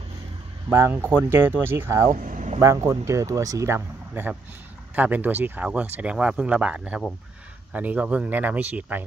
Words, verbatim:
บางคนเจอตัวสีขาวบางคนเจอตัวสีดำนะครับถ้าเป็นตัวสีขาวก็แสดงว่าเพิ่งระบาดนะครับผมอันนี้ก็เพิ่งแนะนำให้ฉีดไป